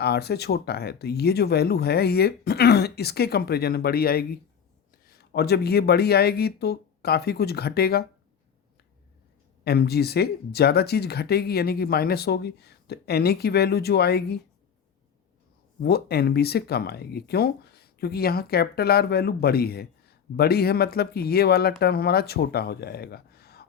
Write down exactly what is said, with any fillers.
Are से छोटा है, तो ये जो वैल्यू है ये इसके कंपेरिजन में बड़ी आएगी, और जब ये बड़ी आएगी तो काफ़ी कुछ घटेगा, एम जी से ज़्यादा चीज़ घटेगी यानी कि माइनस होगी, तो एन ए की वैल्यू जो आएगी वो एन बी से कम आएगी। क्यों? क्योंकि यहाँ कैपिटल आर वैल्यू बड़ी है, बड़ी है मतलब कि ये वाला टर्म हमारा छोटा हो जाएगा,